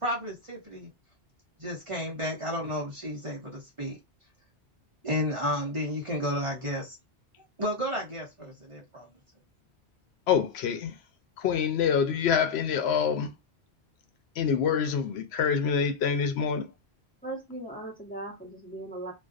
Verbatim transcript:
Prophetess Tiffany just came back. I don't know if she's able to speak. And um, then you can go to our guest. Well, go to our guest first and then Prophetess. Okay. Queen Nell, do you have any um any words of encouragement or anything this morning? First, giving honor to God for just being alive,